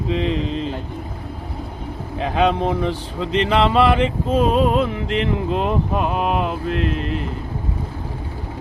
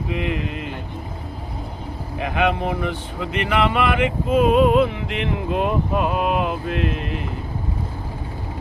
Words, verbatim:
এমন সুদিন আমার কোন দিন গো হবে।